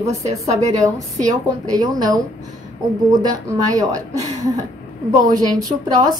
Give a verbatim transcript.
Vocês saberão se eu comprei ou não o Buda maior. Bom, gente, o próximo